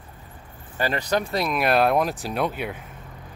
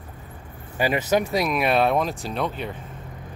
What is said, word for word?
And there's something uh, I wanted to note here.